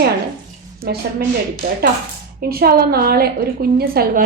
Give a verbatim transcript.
Measurement എടുക്കുക കേട്ടോ. ഇൻഷാ അല്ലാഹ് നാളെ ഒരു കുഞ്ഞ് സൽവാർ